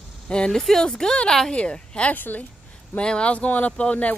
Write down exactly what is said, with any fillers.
And it feels good out here, actually. Man, when I was going up on that